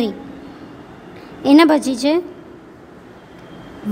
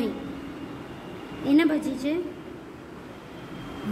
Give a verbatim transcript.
એના પછી છે